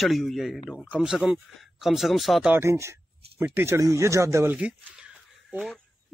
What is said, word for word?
चढ़ी हुई है ये डोल, कम से कम कम से कम सात आठ इंच मिट्टी चढ़ी हुई है जात देवल की। और